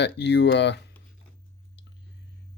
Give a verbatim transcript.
you uh,